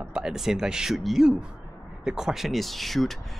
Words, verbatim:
But at the same time, should you? The question is, should